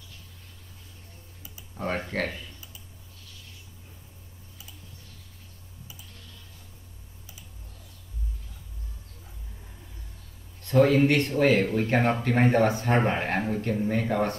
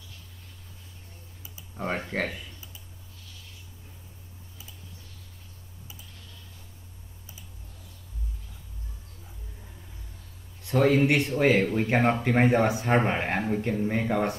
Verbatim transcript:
our chest. So in this way we can optimize our server and we can make our